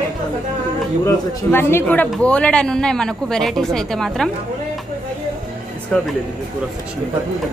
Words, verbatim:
ఇవన్నీ కూడా బోలెడ్ అని ఉన్నాయి మనకు వెరైటీస్ అయితే మాత్రం.